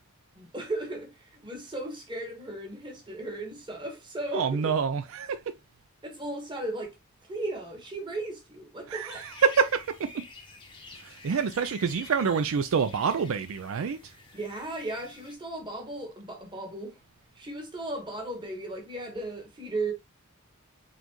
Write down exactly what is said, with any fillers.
was so scared of her and hissed at her and stuff. So oh no. It's a little sad. Like, Cleo, she raised you. What the heck? Yeah, and especially because you found her when she was still a bottle baby, right? Yeah, yeah, she was still a bobble, a bobble. She was still a bottle baby. Like, we had to feed her